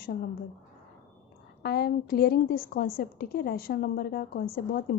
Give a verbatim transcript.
Rational number. I am clearing this concept, ठीक है। Rational number का कॉन्सेप्ट बहुत